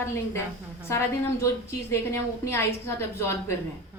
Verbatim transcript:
Linked है। सारा दिन हम जो चीज देख रहे हैं वो अपनी आईज के साथ एब्जॉर्ब कर रहे हैं।